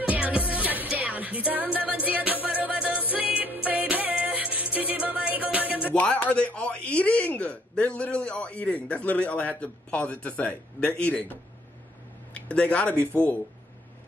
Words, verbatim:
down, it's a shutdown. Sleep, baby. Why are they all eating? They're literally all eating. That's literally all I had to pause it to say. They're eating. They gotta be full.